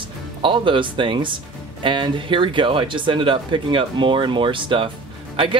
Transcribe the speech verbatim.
all those things. And here we go, I just ended up picking up more and more stuff. I guess